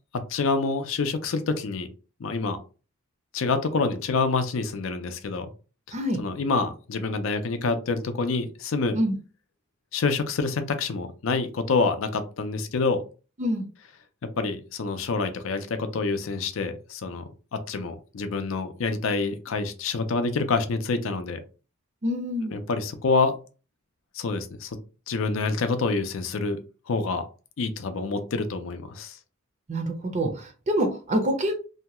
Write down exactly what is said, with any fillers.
あっち側も就職する時に、ま、今、違うところに違う町に住んでるんですけど、はい。その、今、自分が大学に通ってるとこに住む、うん。就職する選択肢もないことはなかったんですけど、うん。やっぱりその将来とかやりたいことを優先して、その、あっちも自分のやりたいかいし仕事ができる会社に就いたので、うーん。やっぱりそこは、そうですね、そ自分のやりたいことを優先する方がいいと多分思ってると思います。なるほど。でも、あ、ごけ